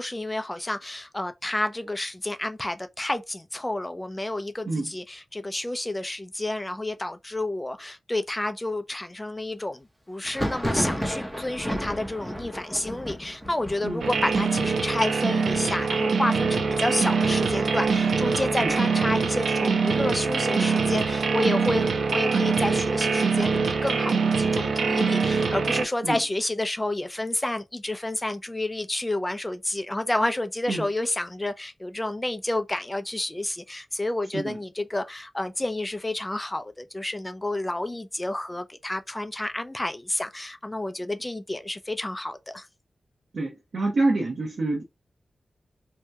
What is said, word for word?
是因为好像，呃，他这个时间安排得太紧凑了，我没有一个自嗯。己这个休息的时间，然后也导致我对他就产生了一种不是那么想去遵循他的这种逆反心理。那我觉得如果把它其实拆分一下，然后划分成比较小的时间段，中间再穿插一些这种娱乐休闲时间，我也会我也可以在学习时间里面更好地集中注意力，而不是说在嗯。学习的时候也分散一直分散注意力去玩手机，然后在玩手机的时候嗯。又想着有这种内疚感要去学习。所以我觉得是的。你这个，呃，建议是非常好的，就是能够劳逸结合，给他穿插安排一下，啊，那我觉得这一点是非常好的。对，然后第二点就是